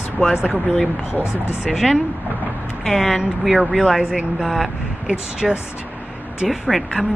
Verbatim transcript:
was like a really impulsive decision, and we are realizing that it's just different coming